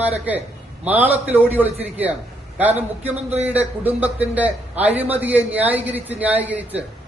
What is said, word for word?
ൊക്കെ മാളത്തിൽ ഓടി ഒളിച്ചിരിക്കുകയാണ്. കാരണം മുഖ്യമന്ത്രിയുടെ കുടുംബത്തിന്റെ അഴിമതിയെ ന്യായീകരിച്ച് ന്യായീകരിച്ച്